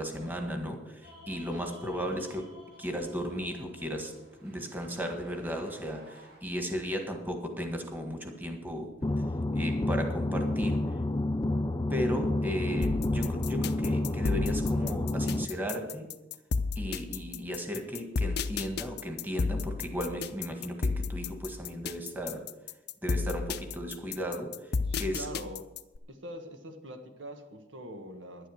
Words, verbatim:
semana, ¿no? Y lo más probable es que quieras dormir o quieras descansar de verdad, o sea, y ese día tampoco tengas como mucho tiempo eh, para compartir. Pero eh, yo, yo creo que, que deberías como sincerarte y, y, y hacer que, que entienda o que entiendan, porque igual me, me imagino que, que tu hijo pues también debe estar, debe estar un poquito descuidado. Que es... Claro, estas, estas pláticas justo las